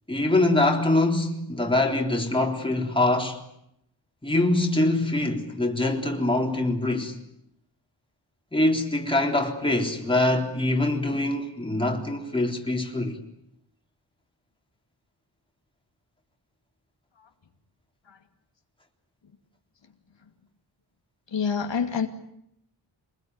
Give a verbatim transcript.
Even in the afternoons, the valley does not feel harsh. You still feel the gentle mountain breeze. It's the kind of place where even doing nothing feels peacefully. Yeah, and and